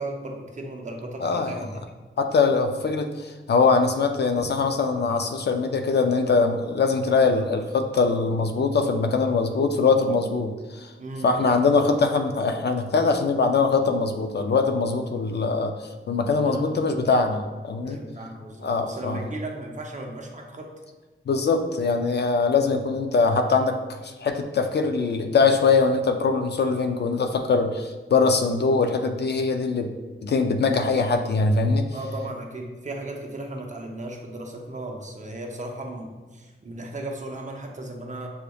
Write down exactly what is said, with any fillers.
أكبر بكتير من ضربات اه القاضي يعني. يعني حتى لو فكرة، هو أنا سمعت نصيحة مثلا على السوشيال ميديا كده، إن أنت لازم تلاقي الخطة المظبوطة في المكان المظبوط في الوقت المظبوط. فإحنا امم. عندنا خطة، إحنا إحنا بنجتهد عشان يبقى عندنا الخطة المظبوطة، الوقت المظبوط وال- والمكان المظبوط، ده مش بتاعنا، مش فاهمني؟ بتاعنا بالظبط، اه بس ف لما يجي لك ما ينفعش ما يبقاش معاك خطة. بالظبط يعني، آه، لازم يكون انت حتى عندك حته التفكير الابداعي شويه، وان انت بروبلم سولفنج، وان انت تفكر بره الصندوق، والحتت دي هي دي اللي بت- بتنجح اي حد يعني، فاهمني؟ اه طبعا اكيد في حاجات كتير احنا ما اتعلمناهاش في دراستنا، بس هي بصراحة م- بنحتاجها في سوق العمل حتى زمانها